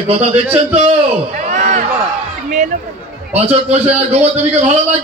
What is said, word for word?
কথা দেখছেন তো? পাচক মশাই আর গোবর্ধনীকে ভালো লাগে?